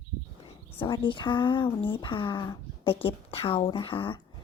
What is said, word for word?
สวัสดีค่ะวันนี้พาไปเก็บเทานะคะ